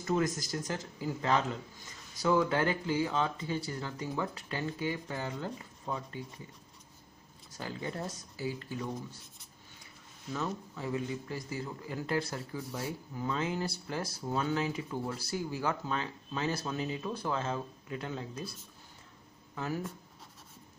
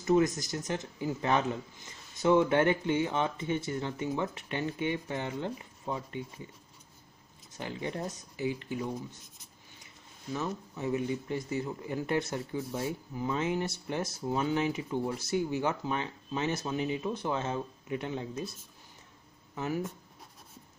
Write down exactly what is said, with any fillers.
two resistors are in parallel. So directly R T H is nothing but ten K parallel forty K. So I'll get as eight kilo ohms. Now I will replace the entire circuit by minus plus one ninety-two volts. See, we got my minus one ninety-two, so I have written like this, and